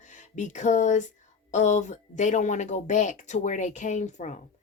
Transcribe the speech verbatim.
because of they don't want to go back to where they came from.